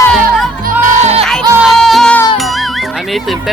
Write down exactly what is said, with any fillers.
อันนี้ตื่นเต้น